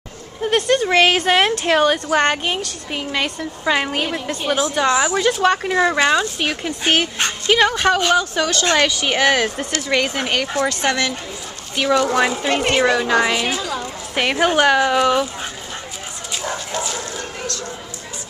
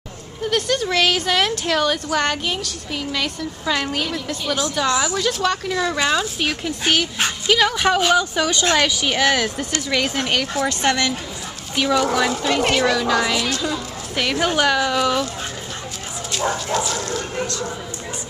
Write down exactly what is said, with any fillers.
So this is Raisin. Tail is wagging. She's being nice and friendly with this little dog. We're just walking her around so you can see, you know, how well socialized she is. This is Raisin A four seven zero one three zero nine. Say hello.